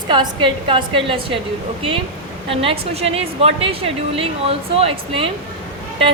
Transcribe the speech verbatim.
cascade cascadeless schedule. Okay, the next question is, what is scheduling? Also explain.